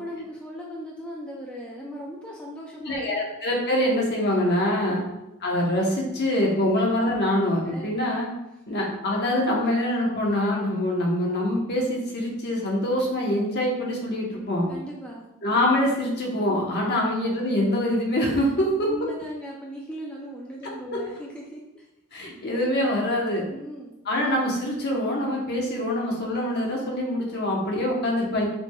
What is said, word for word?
இப்ப நமக்கு சொல்ல வந்ததும் அந்த ஒரு நம்ம ரொம்ப சந்தோஷமா இல்லங்க. சில பேர் என்ன செய்வாங்கன்னா, அத ரசிச்சு இப்போ உங்கள மாரி தான் நானும். எப்படின்னா, ந அதாவது நம்ம என்ன நெனைப்போம்னா, நம்ம நம்ம நம்ம பேசி சிரிச்சு சந்தோஷமா என்ஜாய் பண்ணி சொல்லிட்டு இருப்போம். கண்டிப்பா. நாமளே சிரிச்சுக்குவோம். ஆனா அவங்ககிட்டருந்து எந்த ஒரு இதுவுமே உண்மைதாங்க. அப்ப நீங்களும் நானும் ஒண்ணுதான் போல. எதுவுமே வராது. ம். ஆனா நம்ம சிரிச்சுருவோம், நம்ம பேசிருவோம், நம்ம சொல்ல வேண்டியதெல்லாம் சொல்லி முடிச்சுருவோம். அப்படியே உட்காந்துருப்பாய்ங்க.